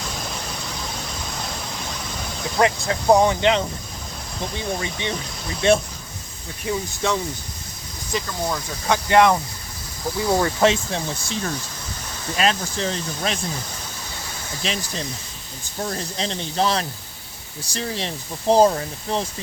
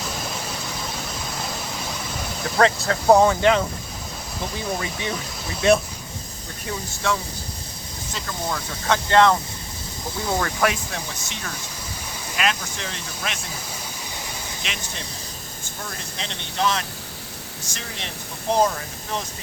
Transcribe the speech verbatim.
The bricks have fallen down, but we will rebuild, rebuild with hewn stones. The sycamores are cut down, but we will replace them with cedars, the adversaries of Rezin against him, and spur his enemies on, the Syrians before and the Philistines